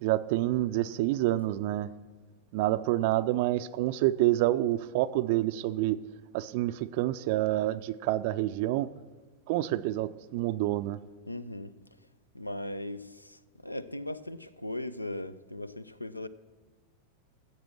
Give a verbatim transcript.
já tem dezesseis anos, né? Nada por nada, mas com certeza o foco dele sobre a significância de cada região, com certeza mudou, né? Uhum. Mas é, tem bastante coisa, tem bastante coisa